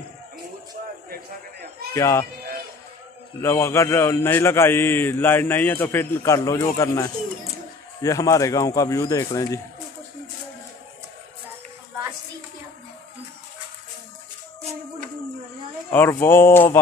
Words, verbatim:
क्या अगर नहीं लगाई, लाइट नहीं है तो फिर कर लो जो करना है। ये हमारे गांव का व्यू देख रहे हैं जी। और वो